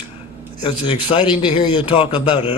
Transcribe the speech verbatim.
It's exciting to hear you talk about it.